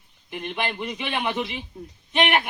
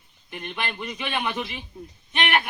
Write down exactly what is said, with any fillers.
તે લીલબાઈ પૂછ્યું જો જા મથુરજી કેવી રાખ